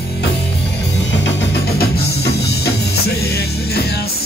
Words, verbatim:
Sickness